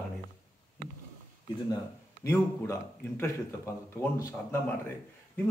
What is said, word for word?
ಇದನ್ನು ನೀವು ಕೂಡ ಇಂಟ್ರೆಸ್ಟ್ ಇತ್ತಪ್ಪ ಅಂದರೆ ತೊಗೊಂಡು ಸಾಧನೆ ಮಾಡಿರಿ.